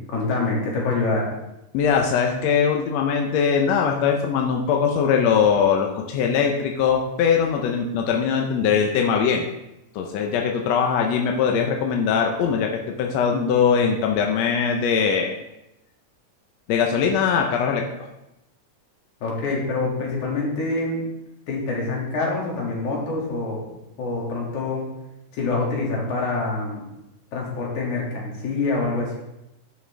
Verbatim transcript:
Contame, ¿qué te puedo ayudar? Mira, sabes que últimamente, nada, me estaba informando un poco sobre lo- los coches eléctricos, pero no, te- no termino de entender el tema bien. Entonces, ya que tú trabajas allí, ¿me podrías recomendar uno? Ya que estoy pensando en cambiarme de, de gasolina a carros eléctricos. Ok, pero principalmente ¿te interesan carros o también motos o, o pronto si lo vas a utilizar para transporte de mercancía o algo así?